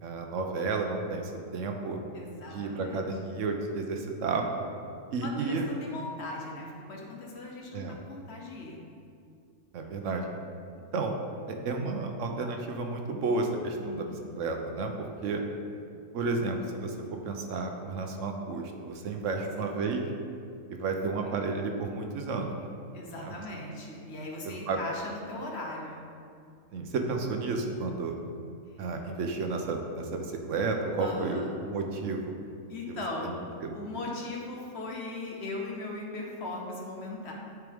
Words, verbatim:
a novela, não tem seu tempo de ir pra academia ou de se exercitar. E Enquanto isso, e não tem vontade, né, porque pode acontecer da gente não estar É. com vontade de ir. É verdade. Então, é é uma alternativa muito boa essa questão da bicicleta, né, porque, por exemplo, se você for pensar com relação a custo, você investe uma Sim. vez e vai ter um aparelho ali por muitos anos, né, você Exatamente. E aí você você paga encaixa no teu horário. Sim. Você pensou nisso quando, ah, investiu nessa nessa bicicleta? Qual foi o Aham. o motivo de você ter Então, investido? o motivo foi eu e meu hiperfocos momenta